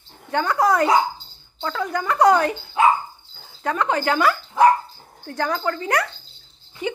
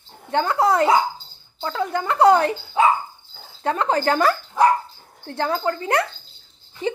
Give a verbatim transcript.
জামা কই? পটল জামা কই? জামা কই? জামা তুই জামা পরবি না?